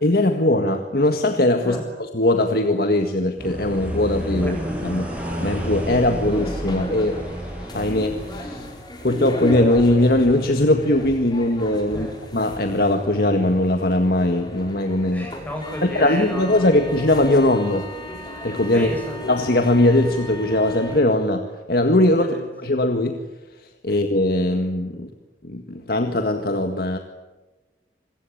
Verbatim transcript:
ed era buona, nonostante era fosse uno svuota frigo palese, perché è uno svuota frigo, diciamo, ma è bu- era buonissima e ahimè, purtroppo i miei, non- i miei nonni non ci sono più, quindi non, non- ma è brava a cucinare, ma non la farà mai, non mai come me. Comunque Questa è l'unica pieno. cosa che cucinava mio nonno, perché Sì, ovviamente la classica famiglia del sud cucinava sempre nonna, era l'unica cosa che faceva lui, e ehm, tanta tanta roba. Eh.